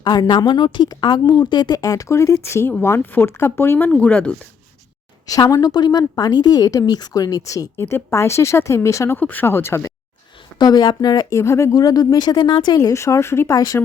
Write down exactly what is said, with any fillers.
আর নামানোর ঠিক আগ মুহূর্তে এতে অ্যাড করে দিচ্ছি ওয়ান ফোর্থ কাপ পরিমাণ গুঁড়া দুধ। সামান্য পরিমাণ পানি দিয়ে এটা মিক্স করে নিচ্ছি, এতে পায়েসের সাথে মেশানো খুব সহজ হবে। তবে আপনারা এভাবে গুঁড়া দুধ মেশাতে না চাইলে সরাসরি পায়েসের